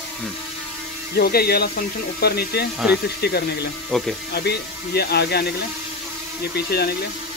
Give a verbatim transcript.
ये हो गया ये वाला फंक्शन, ऊपर नीचे थ्री सिक्सटी करने के लिए। ओके, अभी ये आगे आने के लिए, ये पीछे जाने के लिए